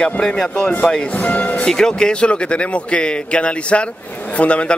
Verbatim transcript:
que apremia a todo el país. Y creo que eso es lo que tenemos que, que analizar fundamentalmente.